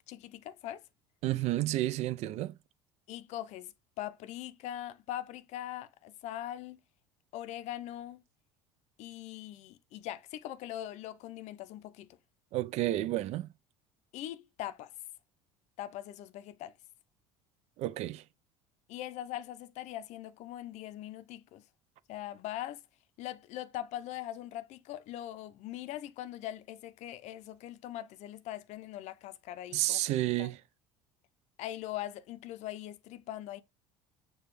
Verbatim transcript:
chiquitica, ¿sabes? Ujú, sí, sí, entiendo. Y coges paprika, páprica, sal, orégano y, y ya, sí, como que lo, lo condimentas un poquito. Ok, bueno, Y tapas, tapas esos vegetales. ok. Y esa salsa se estaría haciendo como en diez minuticos. O sea, vas, lo, lo tapas, lo dejas un ratico, lo miras y cuando ya el- ese que, eso que el tomate se le está desprendiendo la cáscara ahí, como que se está, Sí, ahí lo vas incluso ahí estripando ahí.